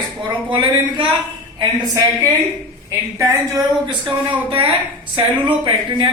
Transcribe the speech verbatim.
Sporopollenin इनका, and second intine जो है वो किसका बना होता है, सेलुलोपेक्टिन।